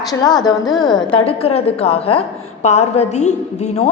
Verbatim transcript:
ஆக்சுவலாக அதை வந்து தடுக்கிறதுக்காக பார்வதி, வினோத்,